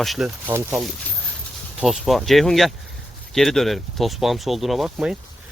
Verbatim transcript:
Başlı hantal tosba. Ceyhun gel. Geri dönelim. Tosbağımsı olduğuna bakmayın.